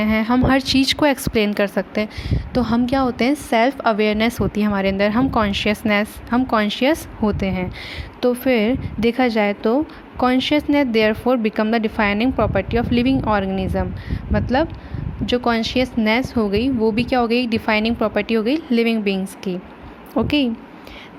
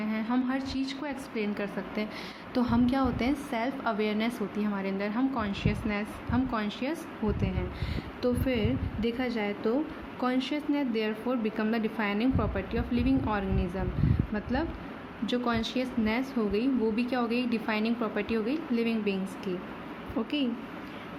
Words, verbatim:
हैं, हम हर चीज़ को एक्सप्लेन कर सकते हैं। तो हम क्या होते हैं, सेल्फ़ अवेयरनेस होती है हमारे अंदर, हम कॉन्शियसनेस हम कॉन्शियस होते हैं। तो फिर देखा जाए तो consciousness therefore become the defining property of living organism, मतलब जो कॉन्शियसनेस हो गई वो भी क्या हो गई, डिफाइनिंग प्रॉपर्टी हो गई लिविंग बींग्स की। ओके,